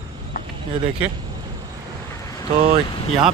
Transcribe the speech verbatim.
ये देखिए, तो यहाँ